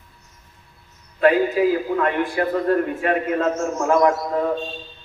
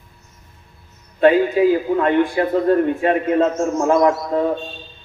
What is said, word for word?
ताईंच्या एकूण आयुष्याचा जर विचार केला तर मला वाटतं